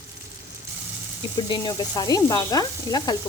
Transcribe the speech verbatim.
ఇప్పుడు దీన్ని ఒకసారి బాగా ఇలా కలుపు